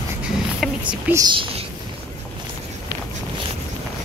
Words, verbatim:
Mitsubishi.